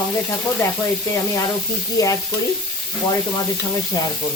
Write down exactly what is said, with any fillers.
সঙ্গে থাকো, দেখো এতে আমি আরও কী কী অ্যাড করি, পরে তোমাদের সঙ্গে শেয়ার করব।